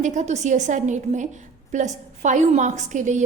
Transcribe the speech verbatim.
देखा तो C S R net में प्लस फाइव मार्क्स के लिए